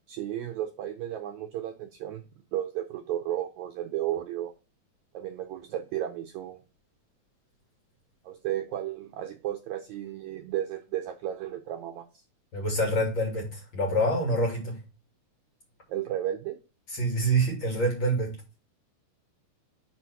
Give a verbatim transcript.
Sí, los países me llaman mucho la atención, los de frutos rojos, el de Oreo, también me gusta el tiramisú. ¿A usted cuál, así postre así de, ese- de esa clase le trama más? Me gusta el Red Velvet. ¿Lo ha probado? Uno rojito. ¿El rebelde? Sí, sí, sí, el Red Velvet.